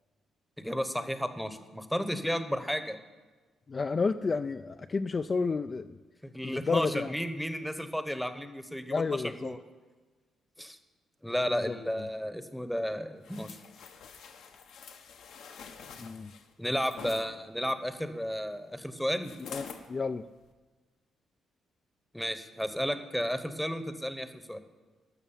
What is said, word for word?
الإجابة الصحيحة اتناشر. ما اخترتش ليه أكبر حاجة؟ انا قلت يعني اكيد مش هيوصلوا لل- ال للدرجه دي اتناشر، يعني. مين مين الناس الفاضية اللي عاملين بيوصلوا يجيبوا ايوه اتناشر جول؟ بالظبط. لا لا ال- بالظبط اه. اسمه ده اتناشر. مم. نلعب نلعب آخر آخر سؤال. ما- يلا. ماشي، هسألك آخر سؤال وأنت تسألني آخر سؤال.